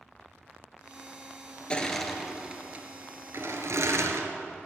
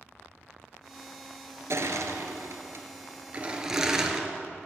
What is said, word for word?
(no speech)